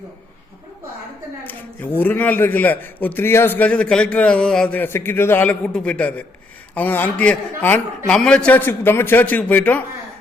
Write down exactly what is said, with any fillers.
ஒரு நாள் இருக்குல்ல, ஒரு த்ரீ ஹவர்ஸ் கழிச்சு அந்த கலெக்டர் செக்யூரிட்டி வந்து ஆளை கூப்பிட்டு போயிட்டாரு. அவன் ஆண்டி நம்மளே சர்ச்சுக்கு நம்ம சர்ச்சுக்கு போயிட்டோம்.